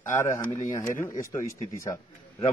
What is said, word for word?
आएर हामीले यहाँ हेर्यौं यस्तो स्थिति छ।